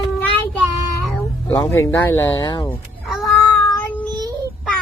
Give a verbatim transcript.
ได้แล้วร้องเพลงได้แล้ว